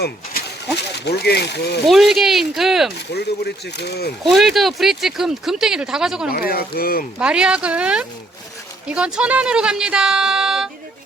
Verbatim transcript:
금. 어? 몰개인 금. 몰개인 금. 골드 브릿지 금. 골드 브릿지 금. 금땡이를 다 가져가는 거야. 마리아 금. 마리아 금. 응. 이건 천 원으로 갑니다.